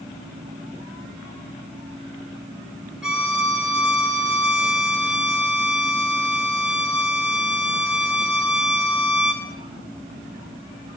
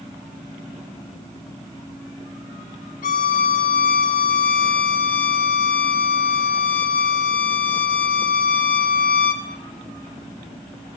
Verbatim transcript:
(no speech)